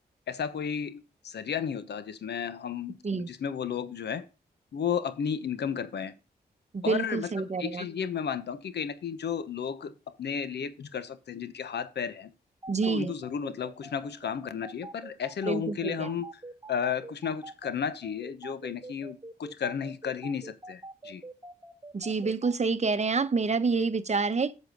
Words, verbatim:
ऐसा कोई ज़रिया नहीं होता जिसमें हम जी, जिसमें वो लोग जो है, वो अपनी इनकम कर पाएँ। और बिल्कुल सही मतलब कह एक रहे हैं चीज़ आप। ये मैं मानता हूँ कि कहीं न कहीं जो लोग अपने लिए कुछ कर सकते हैं, जिनके हाथ-पैर हैं, जी, तो उनको ज़रूर मतलब कुछ ना कुछ काम करना चाहिए। पर ऐसे लोगों बिल्कुल के सही लिए कह रहे हम हैं। अ, कुछ ना कुछ करना चाहिए, जो कहीं न कहीं कुछ कर नहीं कर ही नहीं सकते हैं। जी। जी, बिल्कुल सही कह रहे हैं आप, मेरा भी यही विचार है